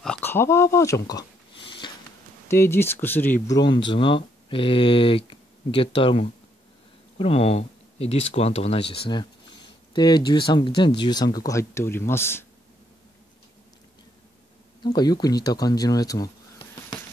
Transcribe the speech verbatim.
あ、カバーバージョンか。で、ディスクスリーブロンズが、えー、ゲットアルム。これもディスクワンと同じですね。で、じゅうさん、全じゅうさんきょく入っております。なんかよく似た感じのやつが